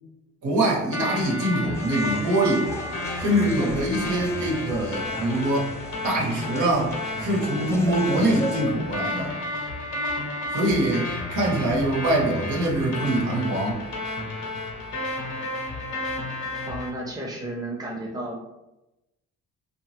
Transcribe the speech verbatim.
国外意大利进口的那种玻璃，甚至有的一些这个，比如说大理石啊，是从中国国内进口过来的，所以看起来就是外表真的是富丽堂皇。啊，那确实能感觉到